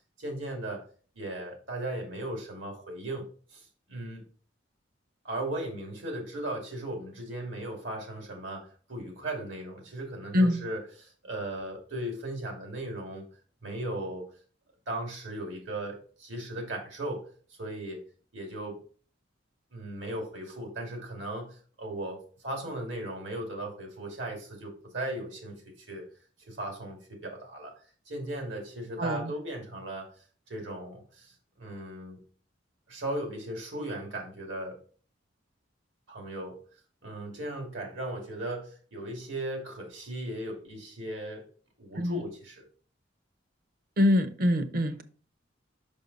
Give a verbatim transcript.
渐渐地也大家也没有什么回应。嗯，而我也明确地知道，其实我们之间没有发生什么不愉快的内容，其实可能就嗯。是，呃，对分享的内容没有当时有一个及时的感受，所以也就，嗯，没有回复。但是可能，呃，我发送的内容没有得到回复，下一次就不再有兴趣去去发送、去表达了。渐渐地，其实大家哦。都变成了这种，嗯，稍有一些疏远感觉的朋友。嗯，这样感让我觉得有一些可惜，也有一些无助，嗯。其实。嗯嗯嗯。